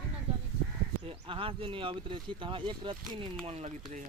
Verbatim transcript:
अहाँ से नहीं अबित रहे छी त एक रत्ती नहीं मन लगित रहे